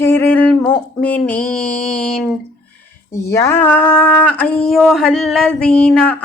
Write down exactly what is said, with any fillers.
المؤمنين يا أيها الذين